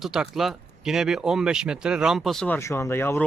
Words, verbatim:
Takla yine bir on beş metre rampası var şu anda yavru.